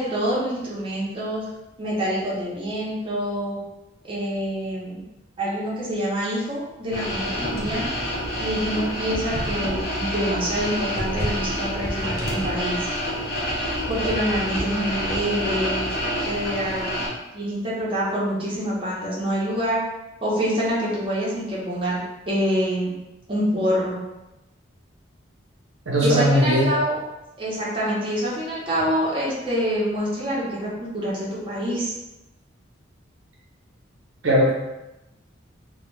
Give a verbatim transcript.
todos los instrumentos metálicos de viento, eh, hay uno que se llama hijo de la monofonía, y es una pieza que demasiado importante de la música tradicional de mi país, porque normalmente es muy alegre, eh, y es interpretada por muchísimas bandas. No hay lugar o fiesta en la que tú vayas y que pongan eh, un porro. Eso Y eso al suena fin y muy al bien. cabo, exactamente, y eso al fin y al cabo este, muestra la riqueza cultural de tu país. Claro.